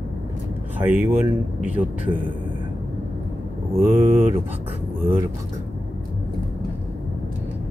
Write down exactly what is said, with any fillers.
하이원 리조트 워터파크 워터파크